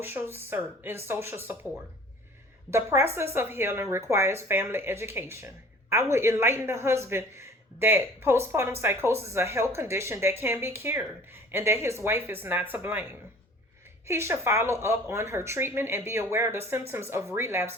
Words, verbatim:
social and social support. The process of healing requires family education. I would enlighten the husband that postpartum psychosis is a health condition that can be cured and that his wife is not to blame. He should follow up on her treatment and be aware of the symptoms of relapse